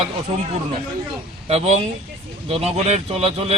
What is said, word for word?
অসম্পূর্ণ এবং জনগণের চলাচলে